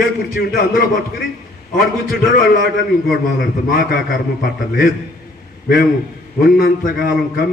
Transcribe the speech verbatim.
కుర్చీ ఉంటే అందులో పట్టుకుని ఆడు కూర్చుంటారు, వాళ్ళు ఆడటానికి ఇంకోటి మాట్లాడతారు. మాకు ఆ కర్మ పట్టలేదు. మేము ఉన్నంతకాలం